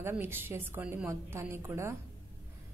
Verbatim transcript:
బాగా మిక్స్ చేసుకోండి మొత్తాన్ని కూడా.